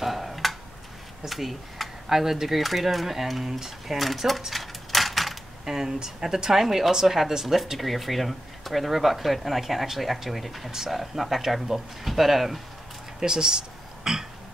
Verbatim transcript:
uh, was the Eyelid Degree of Freedom and Pan and Tilt. And at the time, we also had this Lift Degree of Freedom, where the robot could, and I can't actually actuate it. It's uh, not backdrivable. But um, this is